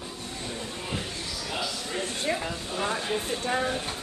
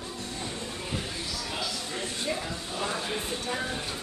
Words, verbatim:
Yep. Come on, just sit down.